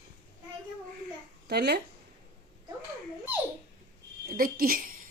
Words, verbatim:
তাহলে এটা কি